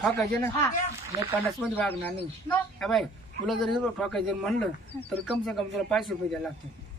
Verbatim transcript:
ठोकायचे ना मी पन्नास मध्ये वागणार नाही. बाई तुला जर ठोकायचं म्हणलं तर कम से कम तुला पाचशे रुपये द्यायला लागते.